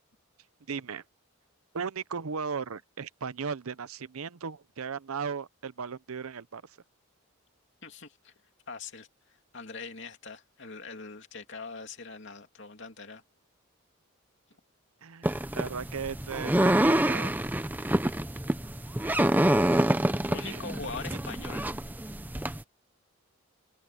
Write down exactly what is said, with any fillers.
Dime, único jugador español de nacimiento que ha ganado el Balón de Oro en el Barça. Fácil. Andrés Iniesta, el, el que acabo de decir en la pregunta anterior. La verdad que este... Único jugador español.